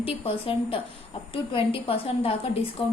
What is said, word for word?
twenty percent up to twenty percent దాకా discount